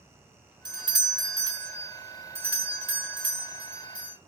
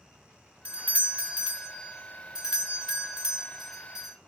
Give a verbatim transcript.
(no speech)